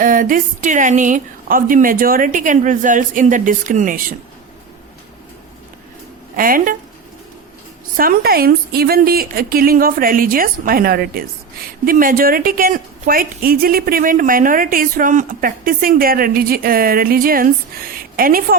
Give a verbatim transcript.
uh, this tyranny of the majority can result in the discrimination. And sometimes even the killing of religious minorities. The majority can quite easily prevent minorities from practicing their religi- uh, religions. Any form